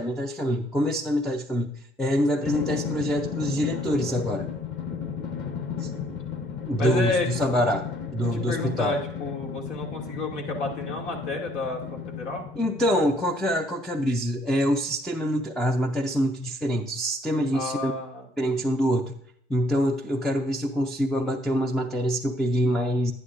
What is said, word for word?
Metade de caminho. Começo da metade de caminho. É, a gente vai apresentar esse projeto para os diretores agora. Do, é, do Sabará, do, do hospital. Tipo, você não conseguiu meio que abater nenhuma matéria da, da federal? Então, qual que é, qual que é a brisa? É, o sistema é muito... As matérias são muito diferentes. O sistema de ensino ah. é diferente um do outro. Então, eu, eu quero ver se eu consigo abater umas matérias que eu peguei mais